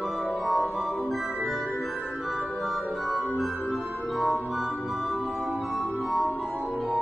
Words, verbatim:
(no speech)